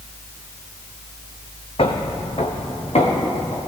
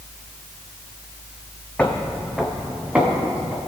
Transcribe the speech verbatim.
(no speech)